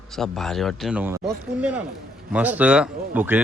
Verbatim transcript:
भारी वाटते ना मस्त भुके